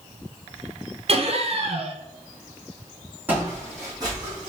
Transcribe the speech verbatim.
(no speech)